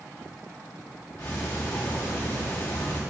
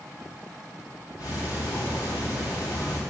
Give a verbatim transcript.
(no speech)